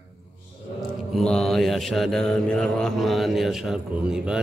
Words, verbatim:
Allah ya syada min ar-Rahman ya syakur